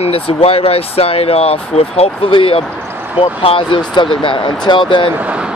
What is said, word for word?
This is White Rice signing off with hopefully a more positive subject matter. Until then,